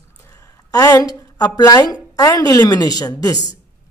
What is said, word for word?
and applying and elimination. This